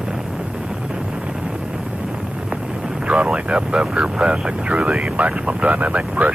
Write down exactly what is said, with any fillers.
Throttling up after passing through the maximum dynamic pressure.